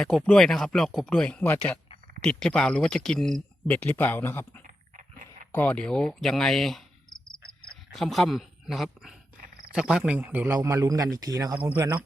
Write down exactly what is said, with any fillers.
กบด้วยนะครับลอกกบด้วยว่าจะติดหรือเปล่าหรือว่าจะกินเบ็ดหรือเปล่านะครับก็เดี๋ยวยังไงค่ำๆนะครับสักพักหนึ่งเดี๋ยวเรามาลุ้นกันอีกทีนะครับเพื่อนๆเนาะ